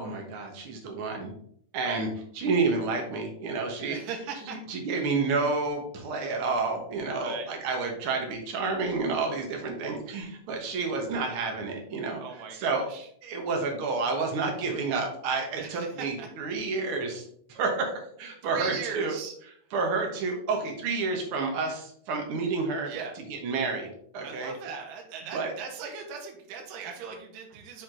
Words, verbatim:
Oh my god, she's the one, and she didn't even like me, you know, she she she gave me no play at all, you know, Right. like, I would try to be charming and all these different things, but she was not having it, you know, Oh my so gosh. it was a goal, I was not giving up, I it took me three years for her for three her to years. for her to okay, three years from us from meeting her Yeah. to getting married, I okay? love that, that that But that's like a that's a that's like I feel like you did you did some